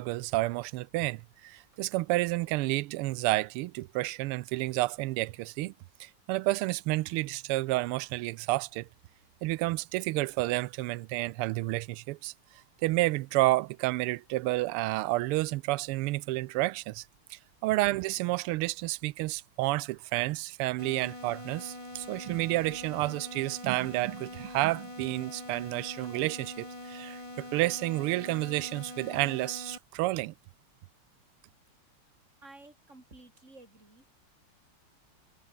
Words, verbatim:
struggles or emotional pain. This comparison can lead to anxiety, depression, and feelings of inadequacy. When a person is mentally disturbed or emotionally exhausted, it becomes difficult for them to maintain healthy relationships. They may withdraw, become irritable, uh, or lose interest in meaningful interactions. Over time, this emotional distance weakens bonds with friends, family, and partners. Social media addiction also steals time that could have been spent nurturing relationships, replacing real conversations with endless scrolling. I completely agree.